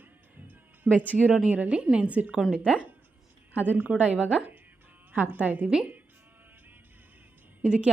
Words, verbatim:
ಬೆಚ್ಚಗಿರೋ ನೀರಲ್ಲಿ ನೆನೆಸಿಟ್ಕೊಂಡಿದ್ದೆ, ಅದನ್ನು ಕೂಡ ಇವಾಗ ಹಾಕ್ತಾಯಿದ್ದೀವಿ. ಇದಕ್ಕೆ